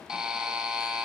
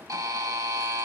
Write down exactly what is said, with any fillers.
(no speech)